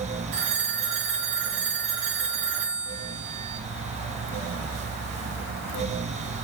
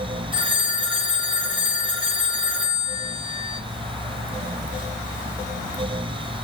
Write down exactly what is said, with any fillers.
(no speech)